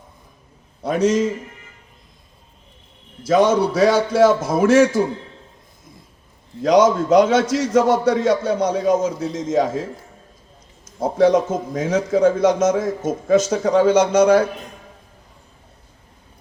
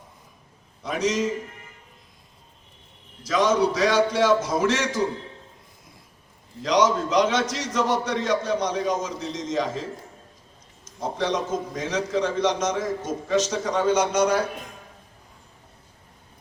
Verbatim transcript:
आणि ज्या हृदयातल्या भावनेतून या विभागाची जबाबदारी आपल्या मालेगाववर दिलेली आहे, आपल्याला खूप मेहनत करावी लागणार आहे, खूप कष्ट करावे लागणार आहे.